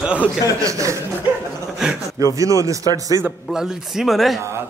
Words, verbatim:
Eu vi no, no story de vocês, lá de cima, né?